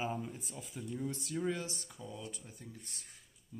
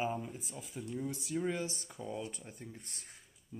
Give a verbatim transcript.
Um, it's of the new series called, I think it's